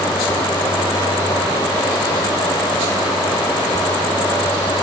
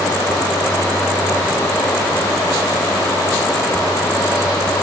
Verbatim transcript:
(no speech)